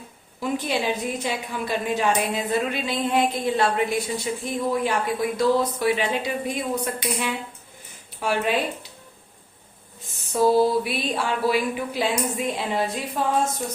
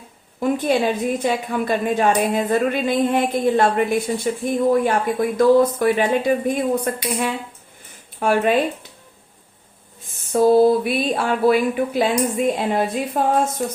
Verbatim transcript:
उनकी energy check हम करने जा रहे हैं। जरूरी नहीं है कि ये लव रिलेशनशिप ही हो, या आपके कोई दोस्त, कोई रिलेटिव भी हो सकते हैं। Alright, so we are going to cleanse the energy first.